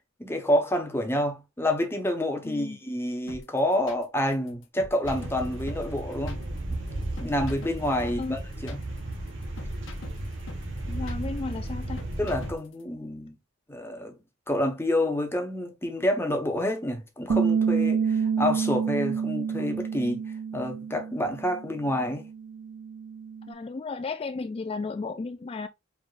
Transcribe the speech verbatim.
Những cái khó khăn của nhau. Làm với team nội bộ thì Ừm. có à, chắc cậu làm toàn với nội bộ, đúng không? Làm với bên ngoài Ừm. bao giờ chưa? Làm bên ngoài là sao ta? Tức là công ờ, cậu làm P-O với các team dev là nội bộ hết nhỉ? Cũng không thuê outsource hay là không thuê bất kỳ, ờ, các bạn khác bên ngoài ấy? À, đúng rồi, dev bên mình thì là nội bộ nhưng mà